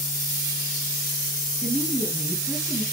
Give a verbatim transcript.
Immediately, pressing